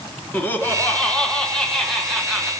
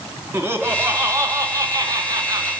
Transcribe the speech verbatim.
(no speech)